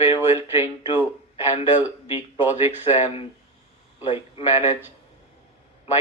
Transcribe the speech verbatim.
very well trained to handle big projects and like manage